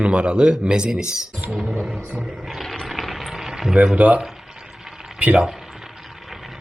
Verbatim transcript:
numaralı mezeniz. Ve bu da pilav.